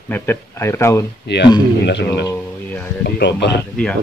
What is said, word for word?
mepet akhir tahun. Iya, hmm, benar-benar. Gitu. Iya, jadi Oktober. Iya.